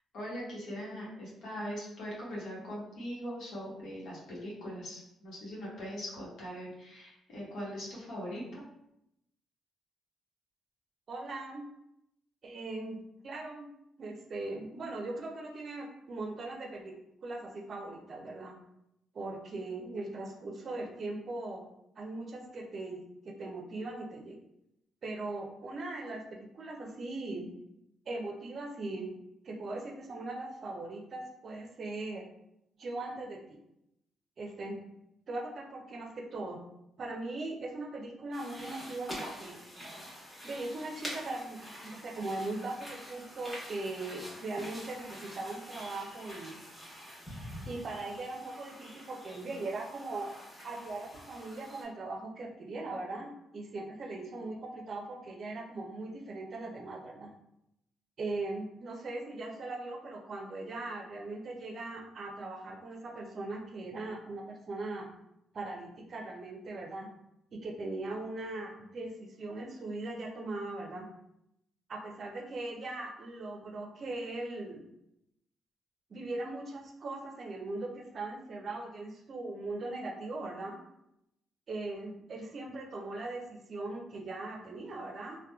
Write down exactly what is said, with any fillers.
Hola, quisiera esta vez poder conversar contigo sobre las películas. No sé si me puedes contar eh, eh, cuál es tu favorita. Hola, eh, claro, este, bueno, yo creo que uno tiene montones de películas así favoritas, ¿verdad? Porque en el transcurso del tiempo hay muchas que te, que te motivan y te llegan. Pero una de las películas así emotivas y que puedo decir que son una de las favoritas puede ser Yo antes de ti. Este, Te voy a contar por qué más que todo. Para mí es una película muy emotiva porque ve, es una chica, de, no sé, como de muy bajos recursos que realmente necesitaba un trabajo y, y para ella era un poco difícil porque ve, era como ayudar a su familia con el trabajo que adquiriera, ¿verdad? Y siempre se le hizo muy complicado porque ella era como muy diferente a las demás, ¿verdad? Eh, no sé si ya usted la vio, pero cuando ella realmente llega a trabajar con esa persona que era una persona paralítica realmente, ¿verdad? Y que tenía una decisión en su vida ya tomada, ¿verdad? A pesar de que ella logró que él viviera muchas cosas en el mundo que estaba encerrado ya en su mundo negativo, ¿verdad? Eh, él siempre tomó la decisión que ya tenía, ¿verdad?